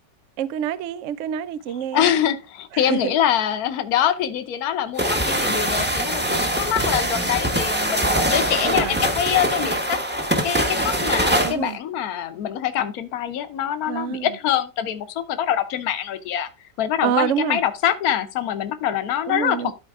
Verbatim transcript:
Em cứ nói đi, em cứ nói đi chị nghe. Thì em nghĩ là đó, thì như chị nói là mua sắm đi tìm điều đẹp, thì nó cũng thắc mắc là gần đây thì mình giới trẻ nha, em em thấy cái việc sách, cái cái sách mà cái bản mà mình có thể cầm trên tay á, nó nó nó bị ít À. hơn, tại vì một số người bắt đầu đọc trên mạng rồi chị ạ. Mình bắt đầu có Ờ, những đúng cái máy rồi. đọc sách nè, xong rồi mình bắt đầu là nó nó Đúng rất rồi, là đúng. thuận